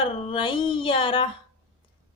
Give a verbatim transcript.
الريرة